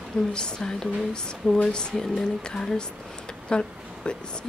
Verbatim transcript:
It was sideways. It was seeing any cars. Not always.